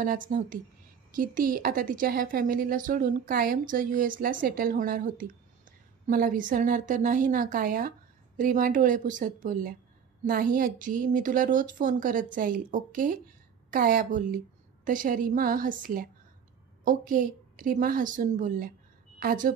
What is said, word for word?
कल्पनाच नव्हती की ती आता तिच्या ह्या फॅमिलीला सोडून कायमचं यू एसला सेटल होणार होती. मला विसरणार तर नाही ना काया? रीमा डोळे पुसत बोलल्या. नाही आजी, मी तुला रोज फोन करत जाईल, ओके? काया बोलली. तशा रीमा हसल्या. ओके, रीमा हसून बोलल्या. आजोबा